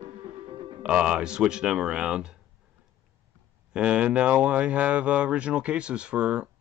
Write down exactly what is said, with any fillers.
Uh, I switched them around, and now I have uh, original cases for